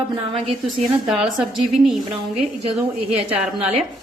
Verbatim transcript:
ਬਣਾਵਾਂਗੇ ਤੁਸੀਂ ਨਾ ਦਾਲ ਸਬਜ਼ੀ ਵੀ ਨਹੀਂ ਬਣਾਓਗੇ ਜਦੋਂ ਇਹ ਅਚਾਰ ਬਣਾ ਲਿਆ।